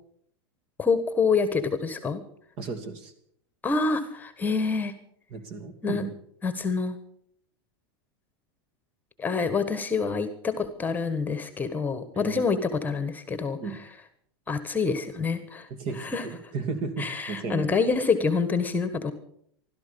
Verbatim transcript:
高校野球ってことですか？あ、そうです、そうです。ああ、へえ、夏の。うな、ん。夏の。あ、私は行ったことあるんですけど、私も行ったことあるんですけど、うん。暑いですよね。暑いですね。間違いあの、ない。外野席本当に死ぬかと